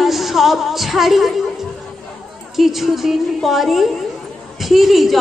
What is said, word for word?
সব ছাড়ি কিছুদিন পরে ফিরি।